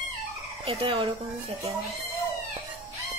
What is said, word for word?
এটা ওরকমই খেতে হয়।